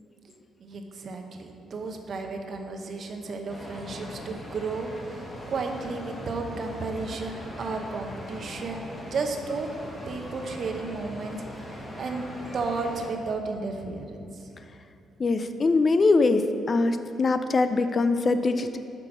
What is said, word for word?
Exactly. Those private conversations allow friendships to grow quietly without comparison or competition. Just two people sharing moments and thoughts without interference. Yes, in many ways, uh, Snapchat becomes a digital